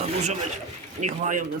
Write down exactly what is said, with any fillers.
Może być. Niech mają.